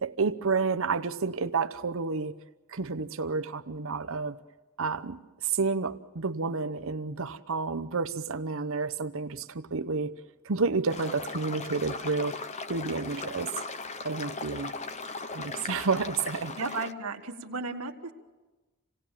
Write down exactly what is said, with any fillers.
the apron. I just think it that totally contributes to what we were talking about of um, seeing the woman in the home versus a man. There is something just completely, completely different that's communicated through through the images. I think you understand what I'm saying. Yep, I got because when I met this